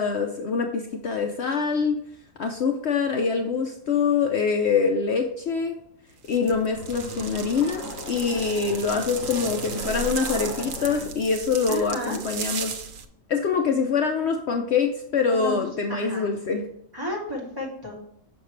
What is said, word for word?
una pizquita de sal, azúcar ahí al gusto, eh, leche, y lo mezclas con harina y lo haces como que si fueran unas arepitas y eso lo Ajá. acompañamos. Es como que si fueran unos pancakes, pero de maíz Ajá. dulce. Ah, perfecto.